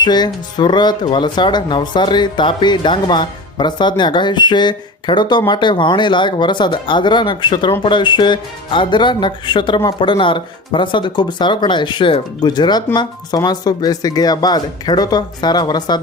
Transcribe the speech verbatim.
છે. સુરત, વલસાડ, નવસારી, તાપી, ડાંગમાં વરસાદની આગાહી છે. ખેડૂતો માટે વાવણી લાયક વરસાદ આદ્રા નક્ષત્રમાં પડે છે. આદ્રા નક્ષત્રમાં પડનાર વરસાદ ખૂબ સારો ગણાય છે. ગુજરાતમાં ચોમાસું બેસી ગયા બાદ ખેડૂતો સારા વરસાદ